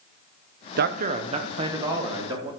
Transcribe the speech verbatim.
Doctor, I'm not playing at all, and I don't want